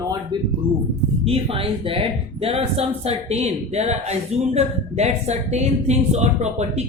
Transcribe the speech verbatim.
not be proved. He finds that there are some certain, there are assumed that certain things or property